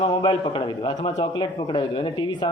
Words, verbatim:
mobile પકડાવી દો, હાથમાં chocolate પકડાવી દો અને ટીવી સામે